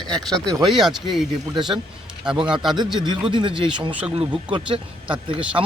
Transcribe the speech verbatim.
একসাথে হয়েই আজকে এই ডেপুটেশন এবং তাদের যে দীর্ঘদিনের যে এই সমস্যাগুলো ভোগ করছে তার থেকে